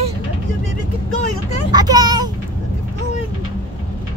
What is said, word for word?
I love you, baby. Keep going, okay? Okay.